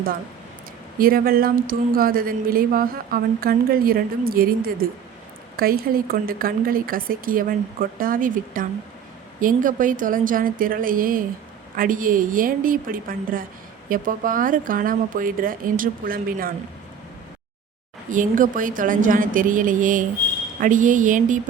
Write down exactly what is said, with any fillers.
தான். இரவெல்லாம் தூங்காததன் விளைவாக அவன் கண்கள் இரண்டும் எரிந்தது. கைகளை கொண்டு கண்களை கசக்கியவன் கொட்டாவி விட்டான். எங்கே போய் தொலைஞ்சான்னு திரளையே. அடியே, ஏண்டி இப்படி பண்ணுற? எப்போ பாரு காணாமல் போயிடுற என்று புலம்பினான். எங்கே போய் தொலைஞ்சான்னு தெரியலையே. அடியே, ஏண்டி